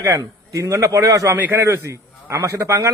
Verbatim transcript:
কেন তিন ঘন্টা পরে আসো, আমি এখানে রয়েছি, আমার সাথে পাঙ্গা